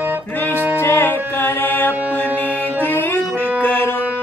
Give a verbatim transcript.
निश्चय करे अपनी